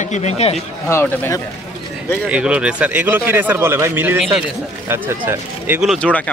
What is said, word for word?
কি ব্যাংকে? হ্যাঁ ওটা ব্যাংকে। এগুলো রেসার, এগুলো কি রেসার বলে ভাই? মিলি রেসার। আচ্ছা আচ্ছা, এগুলো জোড়া